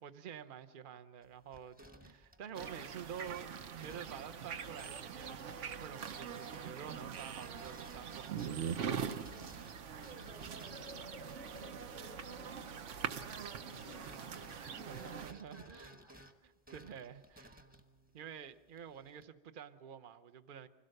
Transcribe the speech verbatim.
我之前也蛮喜欢的，然后，但是我每次都觉得把它翻过来不容易，有时候能翻好，有时候就翻不好。对，因为因为我那个是不粘锅嘛，我就不能